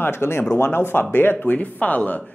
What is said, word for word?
Lembra, o analfabeto, ele fala,